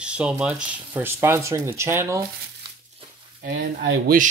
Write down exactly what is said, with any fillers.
so much for sponsoring the channel, and I wish